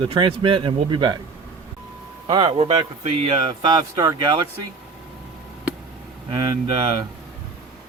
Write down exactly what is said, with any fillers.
the transmit, and we'll be back. All right, we're back with the uh, Five Star Galaxy, and uh,